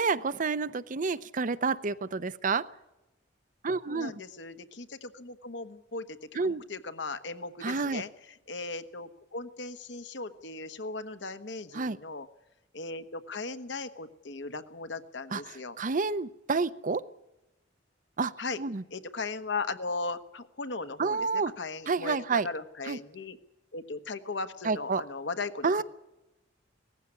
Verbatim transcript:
で、ごさいの時に聴かれたっていうことですか？うんうん。なんです。で、聴いた曲目も覚えてて、曲目うん。というか、まあ、演目ですはい。ね。えっと、古今亭志ん生っていう昭和の大名はい。人の、えっと、火焔太鼓っていう落語だったんであ、すよ。火焔太鼓？あ、はい。そうなんえっと、火焔は、あの、は炎のあ方ですね。かあ、火焔はい燃えはいはい。かかる火はい。焔に、えっと、太鼓は普通太鼓。の、あの、和太鼓ああ。のた